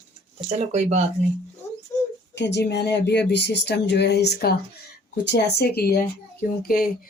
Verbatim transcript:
तो चलो कोई बात नहीं कि जी मैंने अभी अभी सिस्टम जो है इसका कुछ ऐसे किया है, क्योंकि